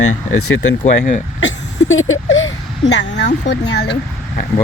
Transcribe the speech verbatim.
เออชื่อต้นกล้วยเหรอดังน้องโคตรยาวเลย